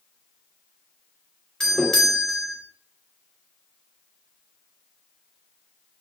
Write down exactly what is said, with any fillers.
(no speech)